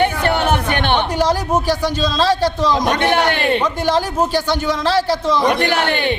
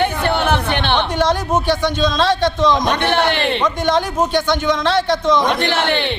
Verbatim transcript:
వర్ధిల్లాలి భూక్య సంజీవన నాయకత్వం, వర్ధిల్లాలి భూక్య సంజీవన నాయకత్వం.